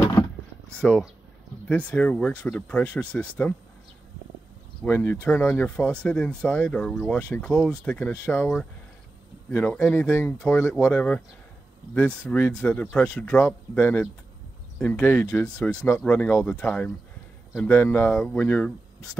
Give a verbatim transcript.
So this here works with a pressure system. When you turn on your faucet inside, or we're washing clothes, taking a shower, you know, anything, toilet, whatever, this reads that the pressure drop, then it engages, so it's not running all the time. And then uh, when you're